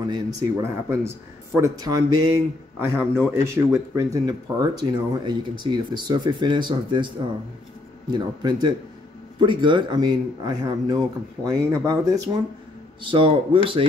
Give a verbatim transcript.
and see what happens. For the time being, I have no issue with printing the parts, you know, and you can see the surface finish of this, uh, you know, printed pretty good. I mean, I have no complaint about this one, so we'll see.